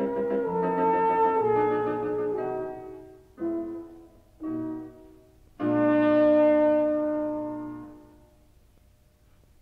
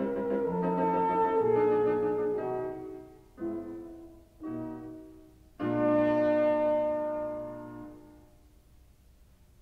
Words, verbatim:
(no speech)